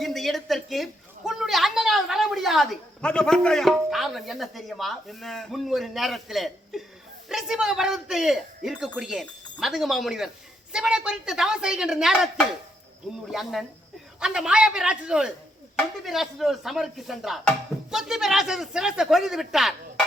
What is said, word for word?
இந்த இடத்திற்கு உன்னுடைய அண்ணனால் வர முடியாது. காரணம் என்ன தெரியுமா? முன் ஒரு நேரத்தில் ரிஷிமுக பர்வதத்தில் இருக்கக்கூடிய மதங்க மாமுனிவர் சிவனை குறித்து தவம் செய்கின்ற நேரத்தில் உன்னுடைய அண்ணன் அந்த மாயாபி ராட்சசோடு தொந்திபி ராட்சசோடு சமருக்கு சென்றார். தொந்திபி ராட்சச சிரசை கொய்து விட்டார்.